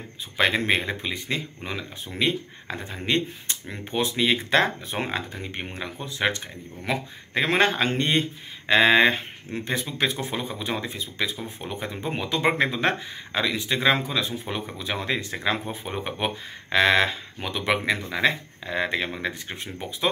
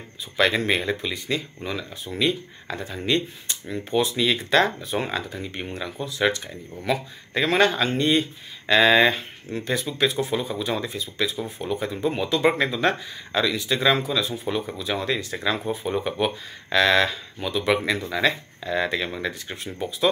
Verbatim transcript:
sukpaikan Meghalaya Police ni unon asung ni anta thang ni post ni kita asung anta thang ni bimung rangko search kai ni bomo tega mana ang ni Facebook page ko follow kagu jang Facebook page ko follow ka dun bo Motoberg ne dun na aru Instagram ko asung follow kagu jang Instagram ko follow ka bo Motoberg ne dun na ne tega mana description box to